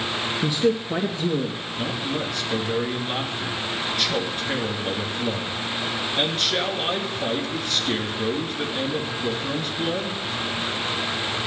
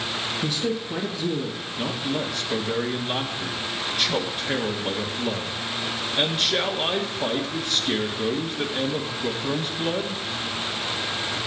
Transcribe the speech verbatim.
He stood quite absorbed. Not less barbarian laughter choked Harold like a flood. And shall I fight with scarecrows that am of Guthrum's blood?